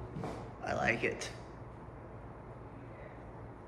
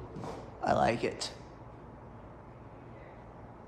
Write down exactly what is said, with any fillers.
I like it.